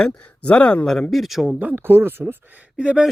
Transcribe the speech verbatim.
zararların birçoğundan korursunuz. Bir de ben